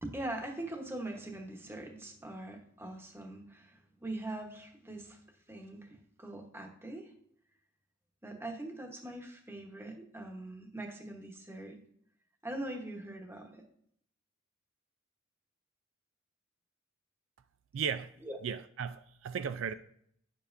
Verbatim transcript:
Yeah, I think also Mexican desserts are awesome. We have this thing called ate that I think that's my favorite um, Mexican dessert. I don't know if you heard about it. Yeah, yeah. I've, I think I've heard it.